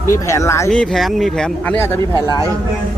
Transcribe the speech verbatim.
มีแผนร้ายมีแผนมีแผนอันนี้อาจจะมีแผนร้าย